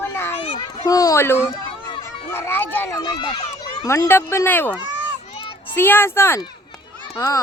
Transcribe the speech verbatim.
હું ઓલું મંડપ બનાવ્યો સિંહાસન. હા